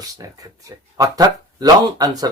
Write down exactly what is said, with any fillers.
প্রশ্নের ক্ষেত্রে, অর্থাৎ লং আনসার